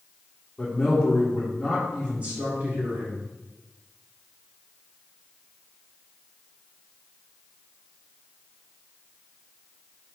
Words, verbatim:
But Melbury would not even stop to hear him.